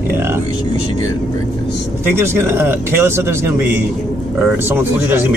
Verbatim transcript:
Yeah. We should, we should get breakfast. I think there's gonna, uh, Kayla said there's gonna be, or someone told you there's gonna be